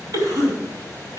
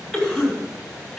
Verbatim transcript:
(no speech)